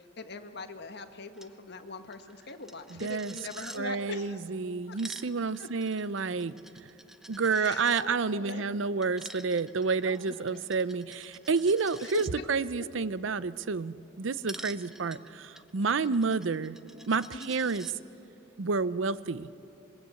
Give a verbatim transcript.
and everybody would have cable from that one person's cable box. That's crazy. You see what I'm saying? Like, girl, I, I don't even have no words for that, the way that just upset me. And you know, here's the craziest thing about it too. This is the craziest part. My mother, my parents were wealthy.